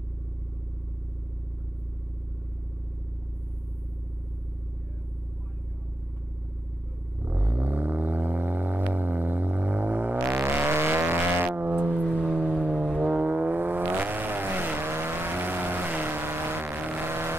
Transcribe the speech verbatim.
(no speech)